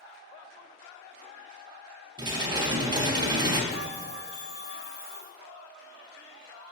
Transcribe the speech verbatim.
(no speech)